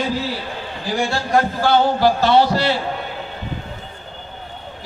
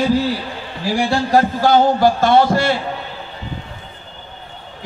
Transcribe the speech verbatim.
भी निवेदन कर चुका हूं वक्ताओं से